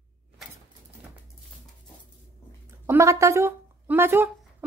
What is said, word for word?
엄마 갖다 줘. 엄마 줘.